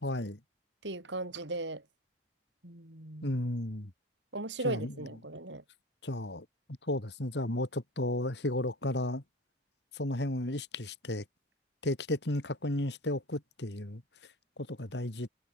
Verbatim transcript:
はい。ていう感じで、ううん、ん。面じゃあ、白いですね、これね。じゃあ、そうですね。じゃあもうちょっと日頃からその辺を意識して定期的に確認しておくっていうことが大事